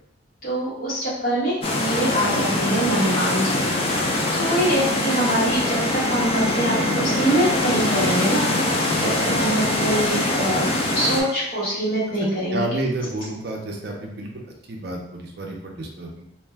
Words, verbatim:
तो उस चक्कर में ये आ जाते हैं हनुमान जी। तो वही है कि हमारी जब तक हम अपने आप को सीमित नहीं करेंगे ना, जब तक हम अपनी अ, सोच को सीमित नहीं करेंगे क्या मैं कि इधर बोलूँगा, जैसे आपने बिल्कुल अच्छी बात बोली, सॉरी फॉर डिस्टर्बिंग।